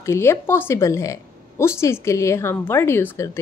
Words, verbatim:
के लिए पॉसिबल है, उस चीज़ के लिए हम वर्ड यूज़ करते हैं